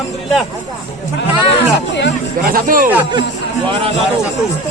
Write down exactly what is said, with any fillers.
Alhamdulillah. Juara satu. Juara satu.